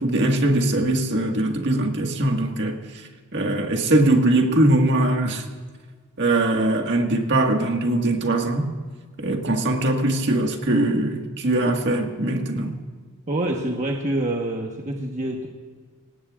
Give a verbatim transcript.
ou bien un chef de service euh, de l'entreprise en question. Donc, euh, euh, essaie d'oublier pour le moment euh, un départ dans deux ou bien trois ans. Euh, concentre-toi plus sur ce que tu as à faire maintenant. Ouais, c'est vrai que euh, ce que tu dis est